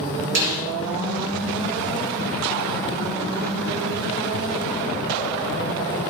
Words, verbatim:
(no speech)